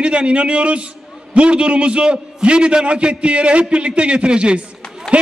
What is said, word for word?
Yeniden inanıyoruz. Burdur'umuzu yeniden hak ettiği yere hep birlikte getireceğiz.